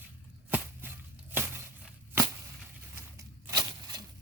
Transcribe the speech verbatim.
(no speech)